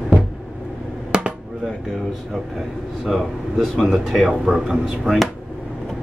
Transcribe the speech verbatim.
Where that goes, okay. So this one, the tail broke on the spring.